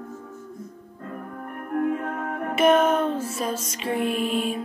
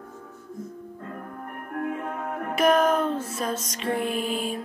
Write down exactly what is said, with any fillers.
Goes a scream.